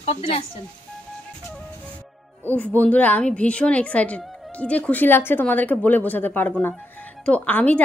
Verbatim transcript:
কতদিন আসছেন? উফ বন্ধুরা, আমি ভীষণ এক্সাইটেড, কি যে খুশি লাগছে তোমাদেরকে বলে বোঝাতে পারবো না। তো আমি